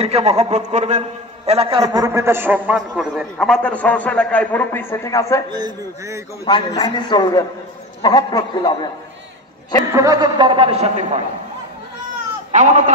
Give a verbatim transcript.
মহব্বত করবেন, এলাকার মুরব্বীদের সম্মান করবেন। আমাদের সহজ এলাকায় মুরব্বী সেটিং আছে, চলবেন, মহব্বত দিলাবেন, সেই যোগাযোগ দরবারের সাথে হয়। এমন